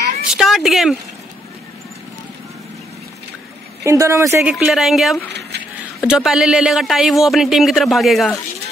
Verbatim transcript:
Start game. इन दोनों में से एक एक प्लेयर आएंगे। अब जो पहले ले लेगा टाई वो अपनी टीम की तरफ भागेगा।